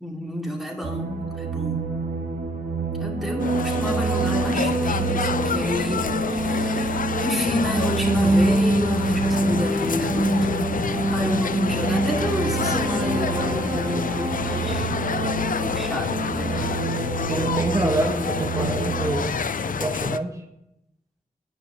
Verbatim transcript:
Hum, jogar é bom, é bom. Eu eu costumava jogar mais tarde, porque, enfim, né, a rotina veio, a responsabilidade veio junto, aí eu não tenho jogar. Até que eu essa semana ainda mas é chato. Tem tem galera que tá comparando com o Fortnite.